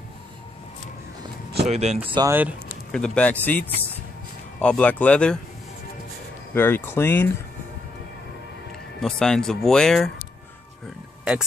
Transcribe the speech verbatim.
Show you the inside. Here are the back seats, all black leather, very clean, no signs of wear.